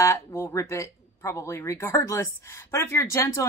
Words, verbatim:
that will rip it probably regardless. But if you're gentle